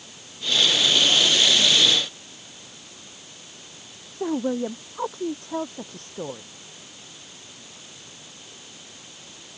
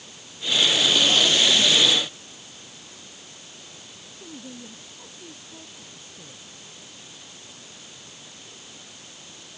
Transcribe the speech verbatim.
So, William, how can you tell such a story?